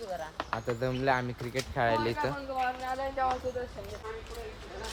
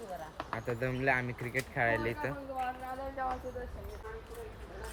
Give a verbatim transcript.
आता जमलं आम्ही क्रिकेट खेळायला इथं.